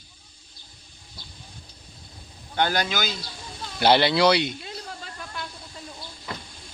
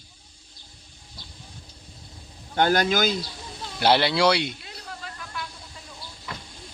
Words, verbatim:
Lalanyoy. Lalanyoy.